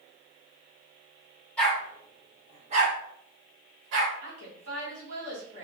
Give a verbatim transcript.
I can fight as well as pray.